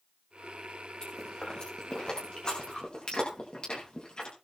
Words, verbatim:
(no speech)